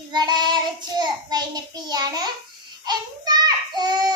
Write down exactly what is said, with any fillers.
ഇവിടെ വെച്ച് വൈൻഡപ്പ് ചെയ്യാണ്. എന്താ